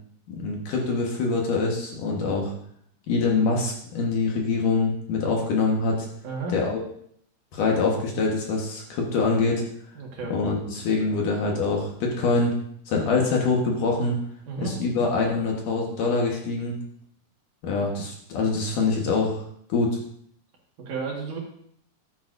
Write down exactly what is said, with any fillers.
ein Krypto-Befürworter ist und auch Elon Musk in die Regierung mit aufgenommen hat, Aha. der auch breit aufgestellt ist, was Krypto angeht. Okay. Und deswegen wurde halt auch Bitcoin sein Allzeithoch gebrochen, mhm. ist über hunderttausend Dollar gestiegen. Ja, das, also das fand ich jetzt auch gut. Okay, also du